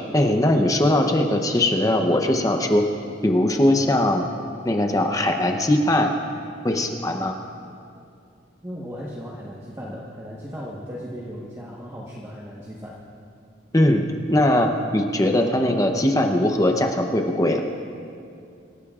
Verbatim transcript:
哎，那你说到这个，其实呢，我是想说，比如说像那个叫海南鸡饭，会喜欢吗？嗯，我很喜欢海南鸡饭的。海南鸡饭我们在这边有一家很好吃的海南鸡饭。嗯，那你觉得它那个鸡饭如何？价钱贵不贵啊？